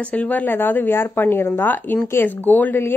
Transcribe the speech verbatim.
சில்வர்ல ஏதாவது வியர் பண்ணியிருந்தா இன்கேஸ் கோல்டுலயே